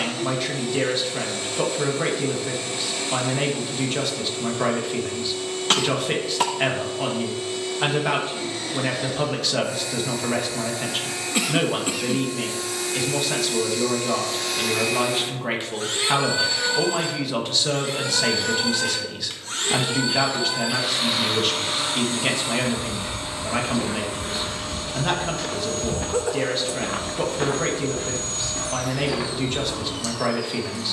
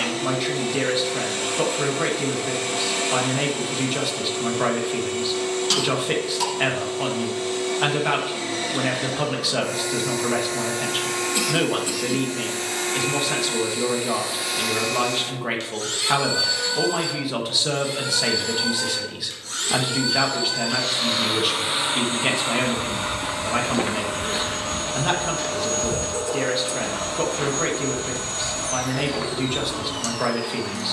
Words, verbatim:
My truly dearest friend, but for a great deal of business, I am unable to do justice to my private feelings, which are fixed ever on you, and about you, whenever the public service does not arrest my attention. No one, believe me, is more sensible of your regard, and you are obliged and grateful. However, all my views are to serve and save the two Sicilies, and to do that which their Majesties may wish me, even against my own opinion, when I come to Naples. And that country is a poor, dearest friend, but for a great deal of business, I am unable to do justice to my private feelings,